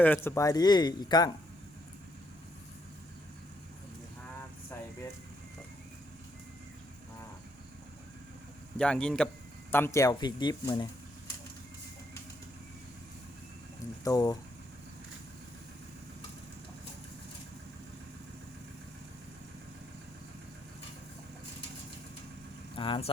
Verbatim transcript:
เออสบายดีอีกครั้งใส่เบ็ดย่างกินกับตำแจ่วพริกดิบมือนี่โตอาหาร